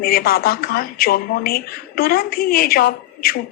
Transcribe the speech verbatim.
मेरे बाबा का, जो उन्होंने तुरंत ही ये जॉब छूट